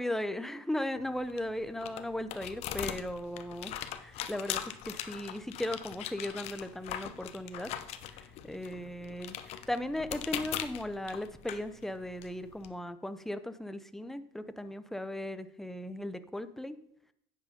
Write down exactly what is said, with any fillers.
a ir, no, no, volvido a ir, no, no he vuelto a ir, pero la verdad es que sí, sí quiero como seguir dándole también la oportunidad. Eh, también he, he tenido como la, la experiencia de, de ir como a conciertos en el cine. Creo que también fui a ver eh, el de Coldplay.